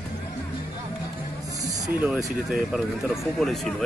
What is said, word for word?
Sí lo es, il était pas le Mondial de football et sí lo